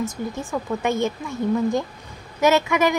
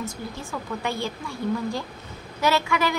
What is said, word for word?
Responsibility सोपवता येत नाही. म्हणजे जर एखाद्या